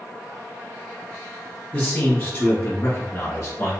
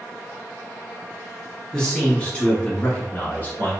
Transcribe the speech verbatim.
This seems to have been recognized by